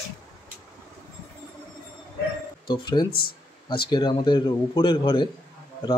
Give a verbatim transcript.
তো ফ্রেন্ডস, আজকের আমাদের উপরের ঘরে